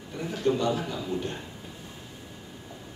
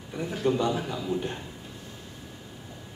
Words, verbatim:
Ternyata gembala nggak mudah.